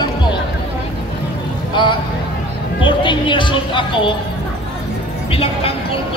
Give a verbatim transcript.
Uh, fourteen years old ako, bilang tangkol ko